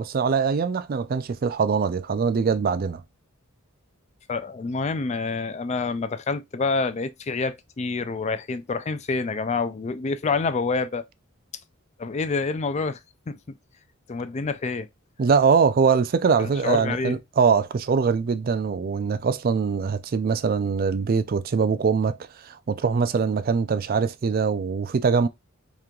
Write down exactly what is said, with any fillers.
بس على ايامنا احنا ما كانش في الحضانه دي، الحضانه دي جت بعدنا. فالمهم آه، انا لما دخلت بقى لقيت في عيال كتير ورايحين، انتوا رايحين فين يا جماعه؟ وبيقفلوا علينا بوابه. طب ايه ده؟ ايه الموضوع ده؟ انتوا مودينا فين؟ لا اه هو الفكره على كان فكره شعور يعني ال- غريب. اه كان شعور غريب جدا، وانك اصلا هتسيب مثلا البيت وتسيب ابوك وامك وتروح مثلا مكان انت مش عارف ايه ده، وفي تجمع